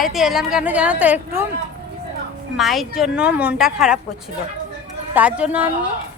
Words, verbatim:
বাড়িতে এলাম কেন জানো তো, একটু মায়ের জন্য মনটা খারাপ করছিল, তার জন্য আমি